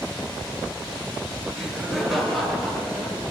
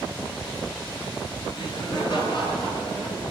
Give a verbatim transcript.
(no speech)